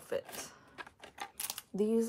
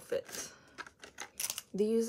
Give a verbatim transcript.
fit. These